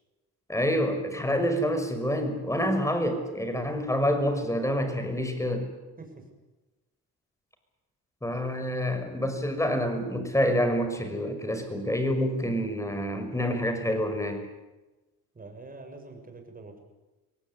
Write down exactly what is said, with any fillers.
ايوه اتحرق لي الخمس اجوان وانا عايز اعيط يا جدعان، حرام عليكم، ماتش زي ده ما يتحرقليش كده. ف بس لا انا متفائل يعني ماتش الكلاسيكو الجاي، وممكن آه، ممكن نعمل حاجات حلوه هناك. لا هي لازم كده كده برضه.